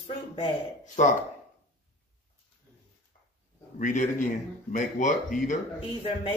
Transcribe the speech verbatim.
Fruit bad. Stop. Read it again. Make what? Either? Either make